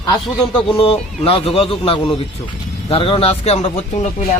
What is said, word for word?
আজ পর্যন্ত কোনো না যোগাযোগ না কোনো কিছু, যার কারণে আজকে আমরা প্রতিনিয়ত